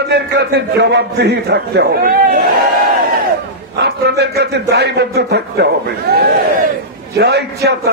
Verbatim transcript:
আপনাদের কাছে জবাবদিহি থাকতে হবে, আপনাদের কাছে দায়বদ্ধ থাকতে হবে। যা ইচ্ছা